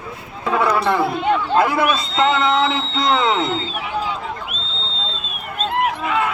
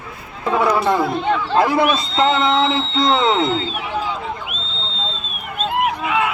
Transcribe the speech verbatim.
ఐదవ స్థానానికి